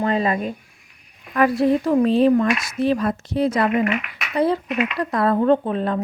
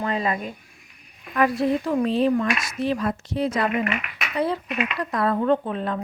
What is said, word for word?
সময় লাগে। আর যেহেতু মেয়ে মাছ দিয়ে ভাত খেয়ে যাবে না, তাই আর খুব একটা তাড়াহুড়ো করলাম না।